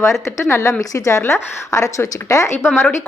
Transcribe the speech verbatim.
வறுத்துட்டு நல்லா மிக்ஸி ஜாரில் அரைச்சி வச்சுக்கிட்டேன். இப்போ மறுபடியும்